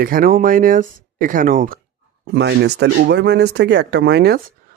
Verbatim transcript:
এখানেও মাইনাস, এখানেও মাইনাস, তাহলে উভয় মাইনাস থেকে একটা মাইনাস